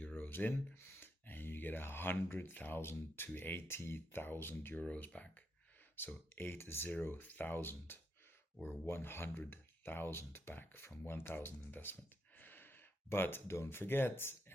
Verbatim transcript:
euros in, and you get a hundred thousand to eighty thousand euros back. So eight zero thousand or one hundred thousand back from one thousand investment. But don't forget,